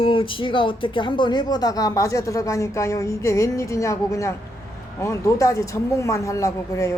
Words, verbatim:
어, 지가 어떻게 한번 해보다가 맞아 들어가니까요 이게 웬일이냐고 그냥 어, 노다지 전복만 하려고 그래요.